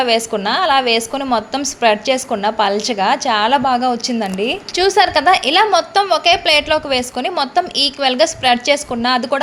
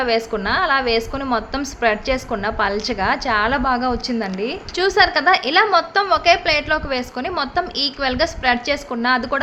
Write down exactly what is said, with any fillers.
వేసుకున్నా. అలా వేసుకుని మొత్తం స్ప్రెడ్ చేసుకున్నా పల్చగా, చాలా బాగా వచ్చిందండి. చూసారు కదా, ఇలా మొత్తం ఒకే ప్లేట్లోకి వేసుకొని మొత్తం ఈక్వల్గా స్ప్రెడ్ చేసుకున్నా. అది కూడా